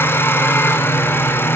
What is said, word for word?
(no speech)